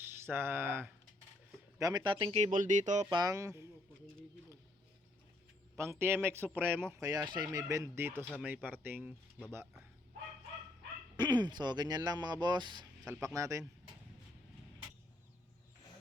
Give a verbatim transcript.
sa gamit nating cable dito pang pang T M X Supremo, kaya siya may bend dito sa may parting baba. So ganyan lang mga boss, salpak natin.